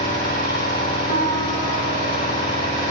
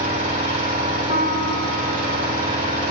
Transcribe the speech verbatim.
(no speech)